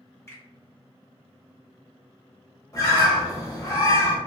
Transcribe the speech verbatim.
(no speech)